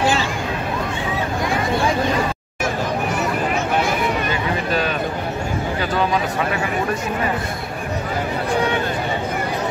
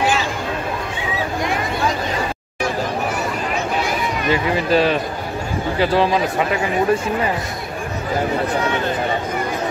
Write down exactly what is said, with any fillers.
देखिए इनका दो हमारा साटा का उड़े सिंह है।